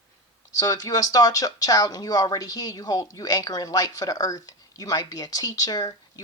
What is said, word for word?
So if you're a star ch- child and you're already here, you hold you anchor in light for the earth. You might be a teacher. You